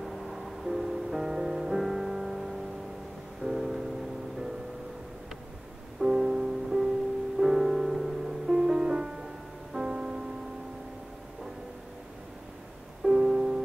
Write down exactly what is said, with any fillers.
(no speech)